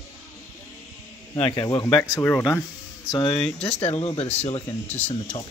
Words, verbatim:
Okay, welcome back. So we're all done. So just add a little bit of silicone just in the top